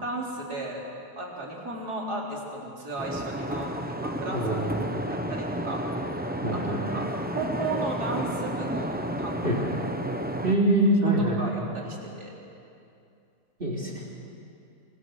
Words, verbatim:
ダンスで、なんか日本のアーティストのツアー一緒に回ってバックダンスやったりとか、あとなんか高校のダンス部の韓国えー、はいの人とかはい。やったりしてて、いいですね。